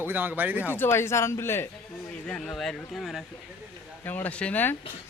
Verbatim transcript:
ওই আমাকে বাড়ি দিয়ে ঐতিহ্যবাহী সারান বিলে ওই দেন বাইরে ক্যামেরা ক্যামেরা সেই না